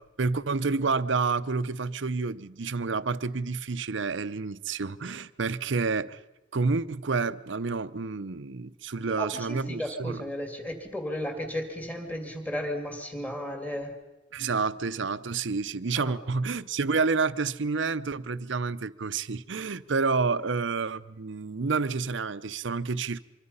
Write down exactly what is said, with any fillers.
Per quanto riguarda quello che faccio io, di- diciamo che la parte più difficile è l'inizio, perché comunque, almeno mh, sul- Ah, che sulla mia significa, scusami bussola. Alessio? È tipo quella che cerchi sempre di superare il massimale. Esatto, esatto, sì, sì, diciamo, Ah, se vuoi allenarti a sfinimento, praticamente è così, però eh, non necessariamente, ci sono anche circuiti